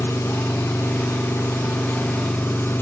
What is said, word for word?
(no speech)